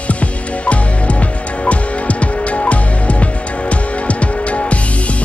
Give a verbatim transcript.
(no speech)